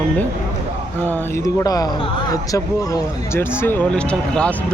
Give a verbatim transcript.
ఉంది. ఇది కూడా హెచ్ఎఫ్ జెర్సీ హోలిస్టన్ క్రాస్